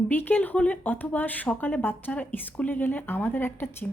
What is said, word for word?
বিকেল হলে অথবা সকালে বাচ্চারা স্কুলে গেলে আমাদের একটা চিন্তা